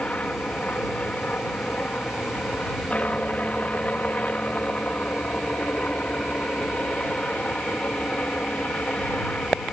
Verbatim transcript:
(no speech)